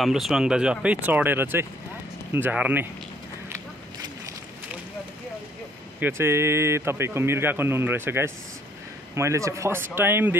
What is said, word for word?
हाम्रो सुवाङ दाजु आफै चढेर चाहिँ झार्ने। यो चाहिँ तपाईको मिर्गाको नुन रहेछ गाइस। मैले चाहिँ फर्स्ट टाइम